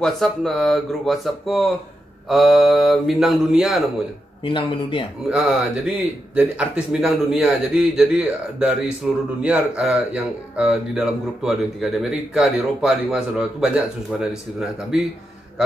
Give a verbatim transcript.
WhatsApp grup WhatsApp ko uh, Minang Dunia namanya. Minang Mendunia. Uh, jadi jadi artis Minang Dunia. Jadi jadi dari seluruh dunia uh, yang uh, di dalam grup tuh ada yang tinggal di Amerika, di Eropa, di mana saudara itu banyak sebenarnya di situ. Nah, tapi